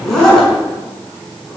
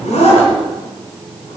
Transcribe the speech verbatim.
(no speech)